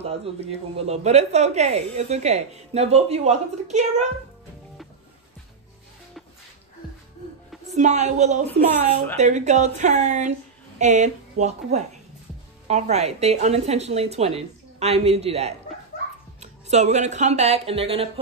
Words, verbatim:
I was supposed to get from Willow, but it's okay. It's okay. Now both of you walk up to the camera. Smile, Willow, smile. There we go. Turn and walk away. All right. They unintentionally twinning. I didn't mean to do that. So we're going to come back and they're going to put